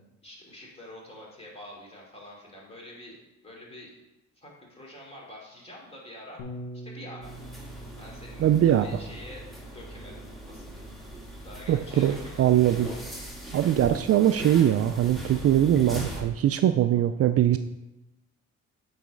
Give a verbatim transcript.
İşte ışıkları otomatiğe bağlayacağım falan filan. Böyle bir böyle bir ufak bir projem var, başlayacağım da bir ara. İşte bir ara. Ben senin bir ara. Şeye dökemedim. Dur, anladım. Abi gerçi ama şey ya hani peki ne bileyim ben hani hiç mi hobin yok ya bilgisayar